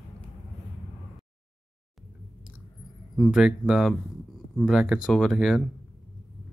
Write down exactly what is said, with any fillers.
Break the brackets over here.